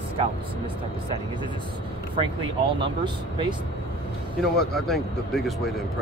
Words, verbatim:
scouts in this type of setting? Is it just frankly all numbers based? You know what? I think the biggest way to impress